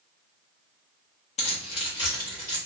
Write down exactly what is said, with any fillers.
(no speech)